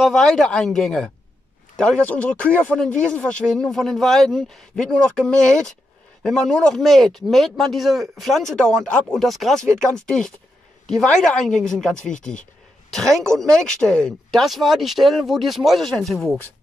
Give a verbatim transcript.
Weideeingänge. Dadurch, dass unsere Kühe von den Wiesen verschwinden und von den Weiden, wird nur noch gemäht. Wenn man nur noch mäht, mäht man diese Pflanze dauernd ab und das Gras wird ganz dicht. Die Weideeingänge sind ganz wichtig. Tränk- und Melkstellen, das war die Stellen, wo das Mäuseschwänzchen wuchs.